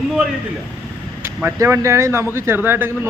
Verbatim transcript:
ഒന്നും അറിയത്തില്ല. മറ്റേ വണ്ടിയാണെങ്കിൽ നമുക്ക് ചെറുതായിട്ടെങ്കിലും